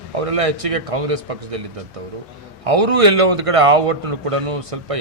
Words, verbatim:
ಅವರೆಲ್ಲ ಹೆಚ್ಚಿಗೆ ಕಾಂಗ್ರೆಸ್ ಪಕ್ಷದಲ್ಲಿದ್ದಂಥವರು. ಅವರು ಎಲ್ಲೋ ಒಂದು ಕಡೆ ಆ ಓಟನ್ನು ಕೂಡ ಸ್ವಲ್ಪ